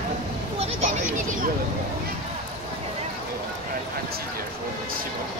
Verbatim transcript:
我就给那个弟弟了。按按季节说，七毛。